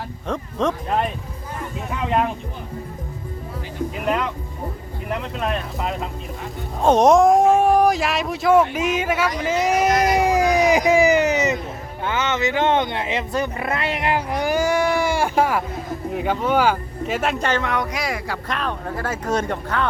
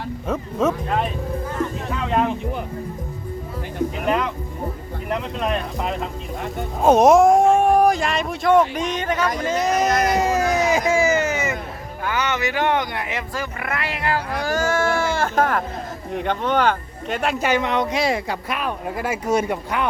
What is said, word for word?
ฮึบฮึบยายกินข้าวยังกินแล้วกินแล้วไม่เป็นไรไปไปทำกินโอ้ยายผู้โชคดีนะครับวันนี้อ้าวพี่น้องเอ็มเซอร์ไพรส์ครับเออนี่ครับเพราะว่าแกตั้งใจมาเอาแค่กับข้าวแล้วก็ได้เกินกับข้าว